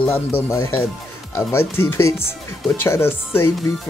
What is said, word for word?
land on my head, and my teammates were trying to save me from